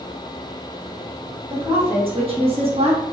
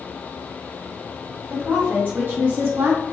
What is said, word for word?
The profits which Missus Black